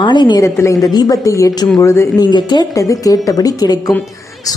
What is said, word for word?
மாலை நேரத்துல இந்த தீபத்தை ஏற்றும் பொழுது நீங்க கேட்டது கேட்டபடி கிடைக்கும்.